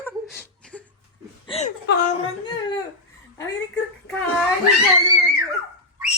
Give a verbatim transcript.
പറഞ്ഞുള്ളൂ. അതിന് കാര്യം